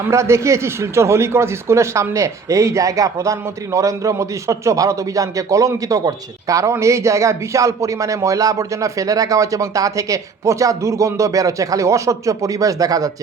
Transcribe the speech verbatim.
আমরা দেখিয়েছি শিলচর হোলি ক্রস স্কুলের সামনে এই জায়গা প্রধানমন্ত্রী নরেন্দ্র মোদী স্বচ্ছ ভারত অভিযানকে কলঙ্কিত করছে, কারণ এই জায়গায় বিশাল পরিমাণে ময়লা আবর্জনা ফেলে রাখা হয়েছে এবং তা থেকে পচা দুর্গন্ধ বেরোচ্ছে, খালি অস্বচ্ছ পরিবেশ দেখা যাচ্ছে।